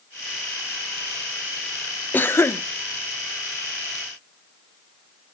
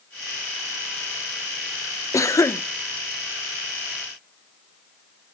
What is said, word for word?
(no speech)